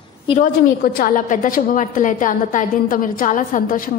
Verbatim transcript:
ఈ రోజు మీకు చాలా పెద్ద శుభవార్తలు అయితే అందుతాయి. దీంతో మీరు చాలా సంతోషంగా